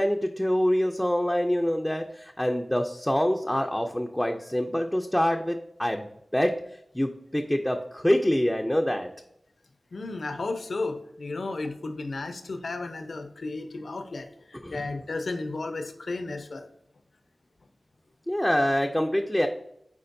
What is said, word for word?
many tutorials online, you know that, and the songs are often quite simple to start with. I bet you pick it up quickly, I know that. Hmm, I hope so. You know, it would be nice to have another creative outlet that doesn't involve a screen as well. Yeah, I completely